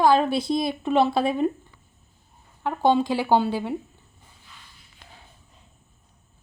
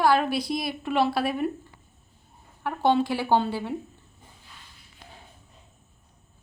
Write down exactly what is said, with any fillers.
আরও বেশি একটু লঙ্কা দেবেন, আর কম খেলে কম দেবেন।